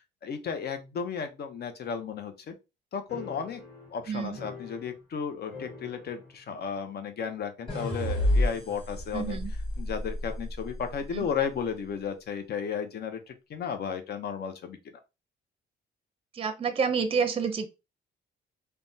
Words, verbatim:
এইটা একদমই একদম ন্যাচারাল মনে হচ্ছে। তখন অনেক অপশন আছে। হুম। আপনি যদি একটু অ টেক রিলেটেড স আ মানে জ্ঞান রাখেন তাহলে এআই বট আছে হু, অনেক। হু। যাদেরকে আপনি ছবি পাঠায় দিলে হুম। ওরাই বলে দিবে যে আচ্ছা এটা এআই জেনারেটেড কিনা বা এটা নরমাল ছবি কিনা। জি, আপনাকে আমি এটাই আসলে জিগ